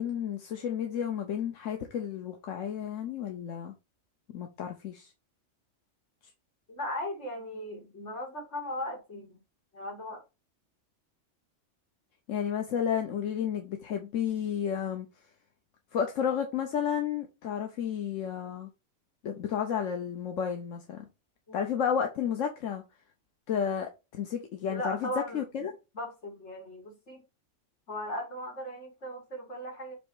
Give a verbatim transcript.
بين السوشيال ميديا وما بين حياتِك الواقعية يعني والّا ما بتعرفيش؟ لأ عادي يعني بانظّم فاهمة وقتي، يعني باخد وقت. يعني مثلًا قولي لي إنِّك بتحبي آمم، في وقت فراغِك مثلًا تعرفي آه، بتقعدي على الموبايل مثلًا، تعرفي بقى وقت المذاكرة ت تمسكي يعني لأ تعرفي تذاكري طبعًا وكده؟ بافصل، يعني بُصّي، هو على قد ما أقدر يعني كده بافصل وكل حاجة،